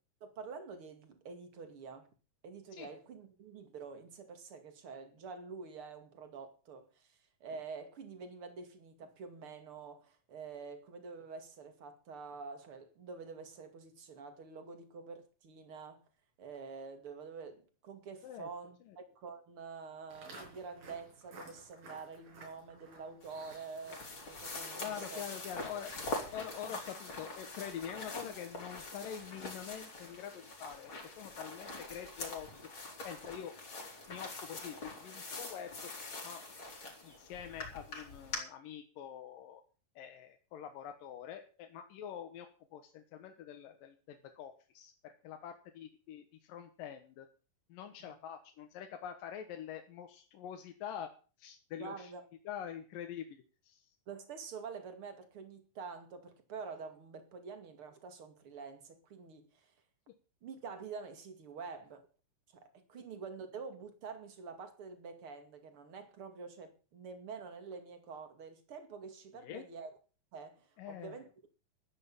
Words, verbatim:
Sto parlando di ed- editoria. Editoria, e Sì, quindi il libro in sé per sé che c'è, già lui è un prodotto. Eh, quindi veniva definita più o meno eh, come doveva essere fatta, cioè dove doveva essere posizionato il logo di copertina, eh, dove- dove- con che certo, font certo. e con eh, che grandezza dovesse andare il nome dell'autore, Chiaro, chiaro, eccetera. chiaro. Ora, ora- ora ho capito, e credimi, è una cosa che non sarei minimamente in grado di fare, perché sono talmente grezzo e rozzo. Pensa, io mi occupo sì di sviluppo web, ma insieme ad un eh, amico e collaboratore, eh, ma io mi occupo essenzialmente del, del- del back office, perché la parte di, di- di front-end non ce la faccio, non sarei capace, farei delle mostruosità, delle Guarda. oscenità incredibili. Lo stesso vale per me perché ogni tanto, perché poi ora da un bel po' di anni in realtà sono freelance e quindi mi capitano i siti web. Cioè, e quindi quando devo buttarmi sulla parte del back-end, che non è proprio, cioè, nemmeno nelle mie corde, il tempo che ci perdo Sì. dietro, eh, Eh, ovviamente